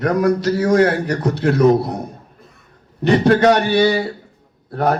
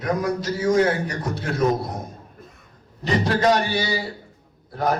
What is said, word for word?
गृह मंत्री हो या इनके खुद के लोग हों, जिस प्रकार ये